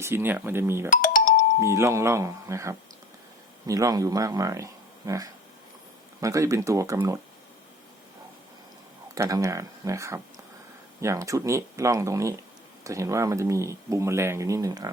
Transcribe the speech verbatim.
ชิ้นเนี่ยมันจะมีแบบมีร่องร่องนะครับมีร่องอยู่มากมายนะมันก็จะเป็นตัวกำหนดการทำงานนะครับอย่างชุดนี้ร่องตรงนี้จะเห็นว่ามันจะมีบูมแมลงอยู่นิดหนึ่งอ่ะ